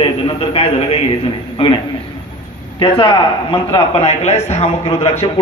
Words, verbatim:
नंतर काय झालं काही घ्यायचं नाही. मग नाही त्याचा मंत्र आपण ऐकलाय, सहा मुख रुद्राक्ष